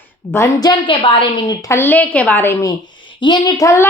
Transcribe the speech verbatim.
भंजन के बारे में, निठल्ले के बारे में। ये निठल्ला